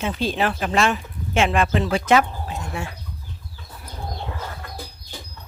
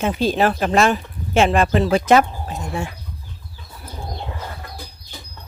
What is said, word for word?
ทางพี่เนาะกำลังย่านว่าเพิ่นบ่จับอะไรนะ